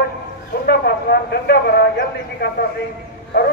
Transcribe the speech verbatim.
Sunda Paswan, Ganga बरा, यल निशिकांता सिंह,